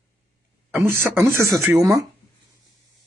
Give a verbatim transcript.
Amusa amusa safi uma?